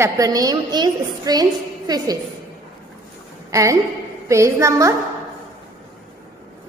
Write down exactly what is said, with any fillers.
Chapter name is Strange Fishes and page number